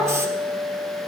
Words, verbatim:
(no speech)